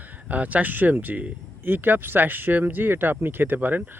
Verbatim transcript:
চারশো MG E cap চারশো MG এটা আপনি খেতে পারেন।